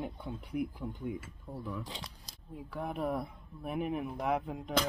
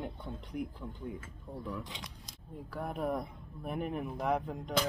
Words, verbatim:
Complete, complete. Hold on. We got a linen and lavender